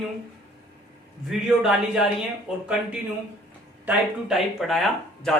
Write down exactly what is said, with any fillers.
video डाली जा रही है और कंटिन्यू टाइप टू टाइप पढ़ाया जा